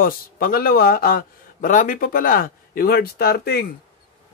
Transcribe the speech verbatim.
Pangalawa, ah, marami pa pala yung hard starting.